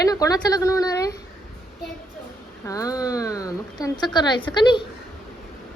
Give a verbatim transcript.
ना कोणाचं लग्न होणार आहे? हा, मग त्यांचं करायचं का नाही?